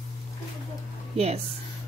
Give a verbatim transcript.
Yes.